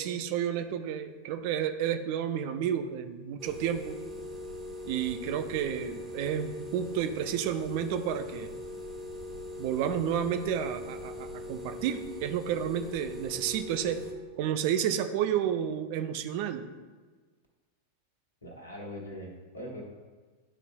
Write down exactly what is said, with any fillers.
sí soy honesto que creo que he, he descuidado a mis amigos de mucho tiempo y creo que es justo y preciso el momento para que volvamos nuevamente a, a, a compartir, que es lo que realmente necesito, ese, como se dice, ese apoyo emocional.